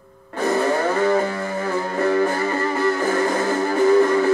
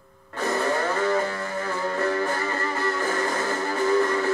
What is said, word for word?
(no speech)